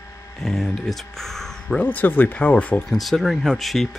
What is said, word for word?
and it's relatively powerful considering how cheap